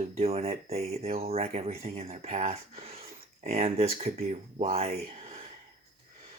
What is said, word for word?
doing it, they, they will wreck everything in their path. And this could be why